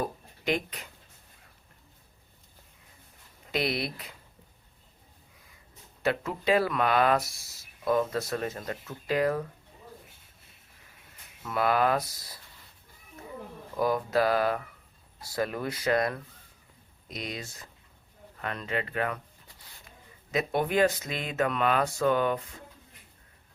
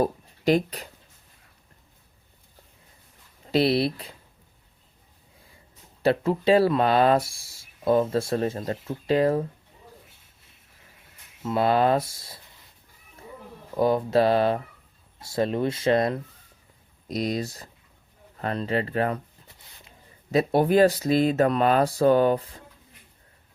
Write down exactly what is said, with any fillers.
take take the total mass of the solution, the total mass of the solution is one hundred gram. Then obviously the mass of